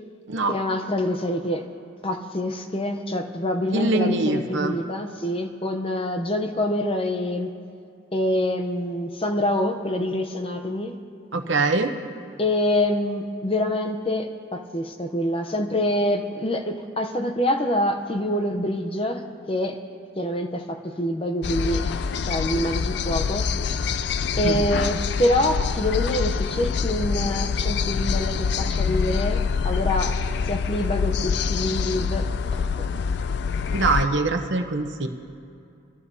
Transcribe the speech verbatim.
che ha No, altre serie pazzesche, cioè probabilmente la Killing mia serie Eve. preferita, sì, con eh, Jodie Comer e, e, mm, Sandra Oh, quella di Grey's Anatomy. Ok? È veramente pazzesca quella, sempre l- è stata creata da Phoebe Waller-Bridge che chiaramente ha fatto Fleabag, quindi c'ha le mani sul fuoco. E- però ti devo dire che se cerchi un action film che faccia ridere, allora sia Fleabag che Killing Eve, Dai, grazie del consiglio.